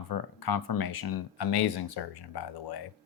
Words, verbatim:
for confirmation. Amazing surgeon, by the way.